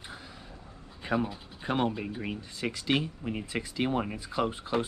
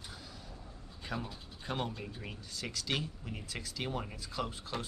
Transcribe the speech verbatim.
Come on, come on, Big Green. sixty. We need sixty-one. It's close, close.